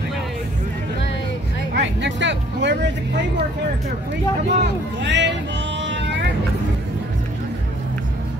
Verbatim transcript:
All right, next up, whoever is a Claymore character, please come on. Claymore!